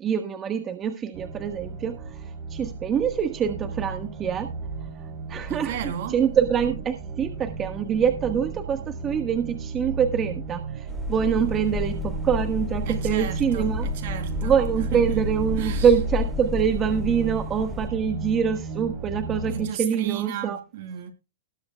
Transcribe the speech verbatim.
io, mio marito e mio figlio per esempio, ci spendi sui cento franchi, eh? Vero? cento franchi, eh sì, perché un biglietto adulto costa sui venticinque trenta. Vuoi non prendere il popcorn già che eh sei certo, al cinema? Eh certo. Vuoi non prendere un dolcetto per il bambino o fargli il giro su quella cosa che c'è lì, non so. Mm.